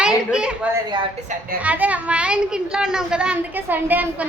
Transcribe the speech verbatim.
అదే మా ఆయనకి ఇంట్లో ఉన్నాం కదా, అందుకే సండే అనుకున్నాం.